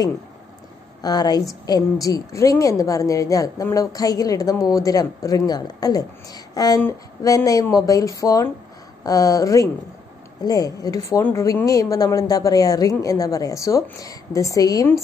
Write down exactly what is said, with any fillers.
Ring, R I N G. Ring എന്ന് പറഞ്ഞു കഴിഞ്ഞാൽ നമ്മൾ കയ്യിലിടുന്ന മോതിരം റിംഗ് ആണ് അല്ലേ. And when A mobile phone ring അല്ലേ, ഒരു ഫോൺ റിംഗ് ചെയ്യുമ്പോൾ നമ്മൾ എന്താ പറയുക, റിംഗ് എന്നാ പറയുക. So the same